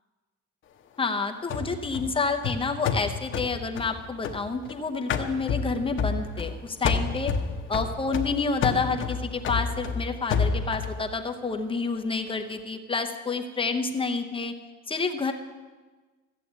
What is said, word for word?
हाँ, तो वो जो तीन साल थे ना वो ऐसे थे अगर मैं आपको बताऊँ कि वो बिल्कुल मेरे घर में बंद थे। उस टाइम पे अ, फ़ोन भी नहीं होता था हर किसी के पास, सिर्फ़ मेरे फ़ादर के पास होता था तो फ़ोन भी यूज़ नहीं करती थी, प्लस कोई फ्रेंड्स नहीं थे, सिर्फ़ घर